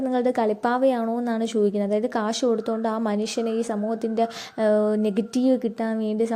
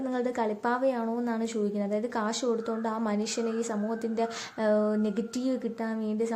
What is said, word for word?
നിങ്ങളുടെ കളിപ്പാവയാണോ എന്നാണ് ചോദിക്കുന്നത്. അതായത് കാശ് കൊടുത്തുകൊണ്ട് ആ മനുഷ്യനെ ഈ സമൂഹത്തിൻ്റെ നെഗറ്റീവ് കിട്ടാൻ വേണ്ടി